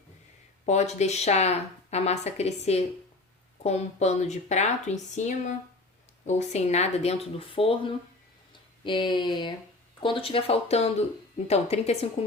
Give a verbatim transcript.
Pode deixar a massa crescer com um pano de prato em cima ou sem nada dentro do forno. É, quando tiver faltando, então, trinta e cinco